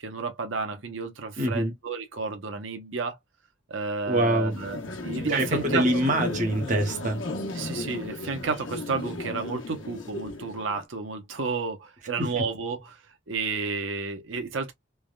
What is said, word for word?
Pianura padana, quindi oltre al Mh-mh. freddo ricordo la nebbia, Wow. ehm, e vi Hai proprio delle affiancato immagini in testa. sì, sì, e affiancato a questo album che era molto cupo, molto urlato, molto era nuovo, ehm, e tra l'altro